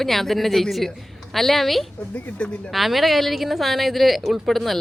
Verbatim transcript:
ഞാൻ തന്നെ ജയിച്ചു അല്ലേ ആമി? ആമിയുടെ കയ്യിലിരിക്കുന്ന സാധനം ഇതിൽ ഉൾപ്പെടുന്നല്ല.